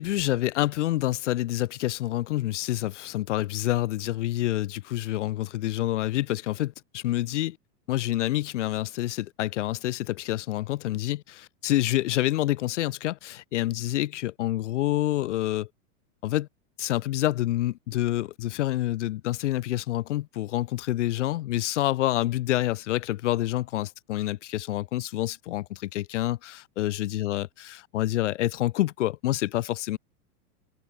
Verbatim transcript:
début, j'avais un peu honte d'installer des applications de rencontres. Je me suis dit: «Ça ça me paraît bizarre de dire oui, heu, du coup, je vais rencontrer des gens dans la ville», parce qu'en fait, je me dis moi, j'ai une amie qui m'avait installé cette ah, qui avait installé cette application de rencontre. Elle me dit c'est je lui ai j'avais demandé conseil, en tout cas, et elle me disait qu'en gros, heu, en fait, c'est un peu bizarre de n de de faire une de d'installer une application de rencontre pour rencontrer des gens, mais sans avoir un but derrière. C'est vrai que la plupart des gens qui ont inst qui ont une application de rencontre, souvent, c'est pour rencontrer quelqu'un, heu, je veux dire, heu, on va dire être en couple, quoi. Moi, c'est pas forcément